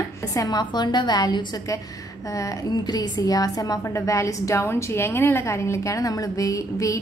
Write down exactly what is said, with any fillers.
സെമാഫോറിൻ്റെ values ഒക്കെ increase ചെയ്യുക, സെമാഫോറിൻ്റെ values down ചെയ്യുക, ഇങ്ങനെയുള്ള കാര്യങ്ങളൊക്കെയാണ് നമ്മൾ വെയ് വെയിറ്റ്